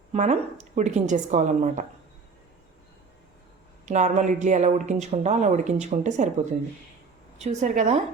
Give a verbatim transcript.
మనం ఉడికించేసుకోవాలన్నమాట. నార్మల్ ఇడ్లీ ఎలా ఉడికించుకుంటాం అలా ఉడికించుకుంటే సరిపోతుంది. చూసారు కదా,